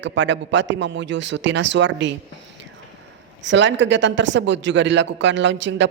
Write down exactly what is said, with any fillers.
kepada Bupati Mamuju Sutina Suwardi. Selain kegiatan tersebut juga dilakukan launching dapur